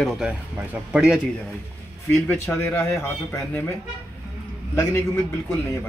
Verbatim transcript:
होता है भाई साहब, बढ़िया चीज़ है भाई, फील भी अच्छा दे रहा है, हाथ में पहनने में लगने की उम्मीद बिल्कुल नहीं है भाई।